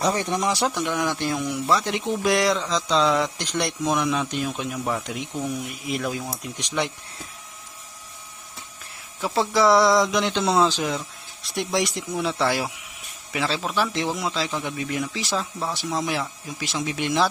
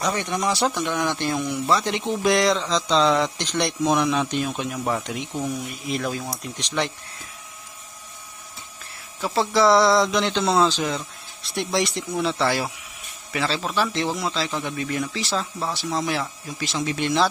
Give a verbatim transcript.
Okay, ito na mga sir, tanggalan na natin yung battery cover at uh, test light muna natin yung kanyang battery kung ilaw yung ating test light. Kapag uh, ganito mga sir, step by step muna tayo. Pinaka-importante, huwag mo tayo kagad bibili ng pisa, baka sa mamaya yung pisang bibili natin